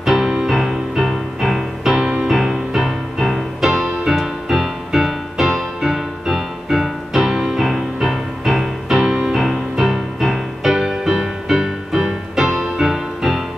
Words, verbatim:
(no speech)